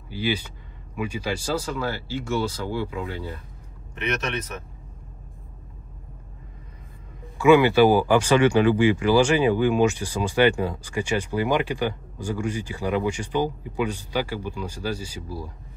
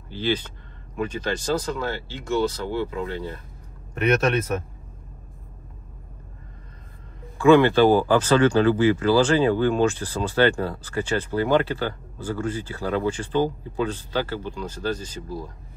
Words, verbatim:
Есть мультитач сенсорное и голосовое управление. Привет, Алиса. Кроме того, абсолютно любые приложения вы можете самостоятельно скачать с Play Market, загрузить их на рабочий стол и пользоваться так, как будто навсегда здесь и было.